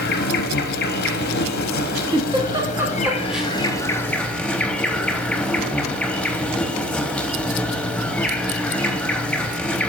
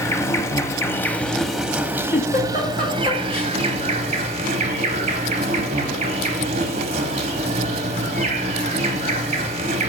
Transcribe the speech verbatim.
(no speech)